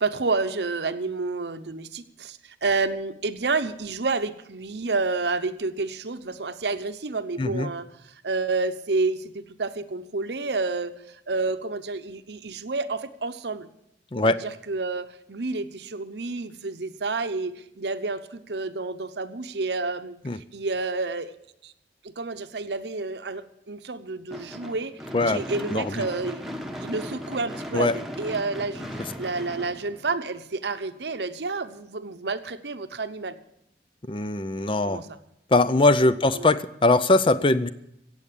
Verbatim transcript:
pas trop, heu, je animaux, heu, domestiques, hem et bien, il il jouait avec lui, heu, avec, heu, quelque chose de façon assez agressive, hein, mais Mmh bon, mh. hein, heu, c'est c'était tout à fait contrôlé, heu heu, comment dire? Ils ils ils jouaient, en fait, ensemble. Ouais. C'est-à-dire que, heu, lui, il était sur lui, il faisait ça et il avait un truc, heu, dans dans sa bouche et hem, Mmh. il, heu, i i comment dire ça? Il avait, heu, un une sorte de de jouet Ouais, et et le un mec, ordi. heu, il il le secouait un petit peu la Ouais. tête et heu, la j Et c la la la jeune femme, elle s'est arrêtée, elle a dit: «Ah, vous vous vous maltraitez votre animal». Mmh, Comment non. ça? Enfin, moi, je pense pas Mmh. que alors ça, ça peut être